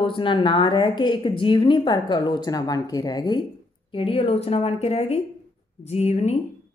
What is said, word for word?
आलोचना ना रह के एक जीवनी परक आलोचना बन के रह गई। किहड़ी आलोचना बन के रह गई? जीवनी